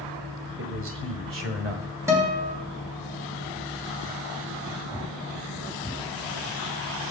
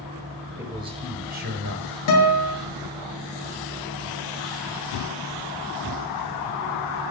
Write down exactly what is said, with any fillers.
It was he, sure enough.